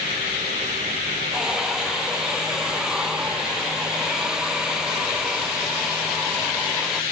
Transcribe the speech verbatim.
(no speech)